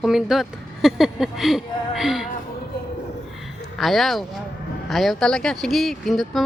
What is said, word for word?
Pumindot. Ayaw. Ayaw talaga. Sige, pindot mo.